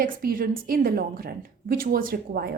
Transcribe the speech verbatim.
experience in the long run, which was required.